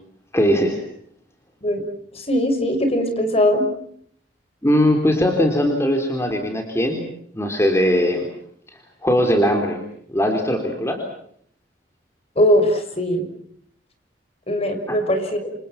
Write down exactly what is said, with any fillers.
¿Qué dices? Bueno, sí, sí, ¿qué tienes pensado? Mm, pues estaba pensando tal vez una adivina quién, no sé, de Juegos del Hambre. ¿La has visto la película? Uf, sí, me, me parece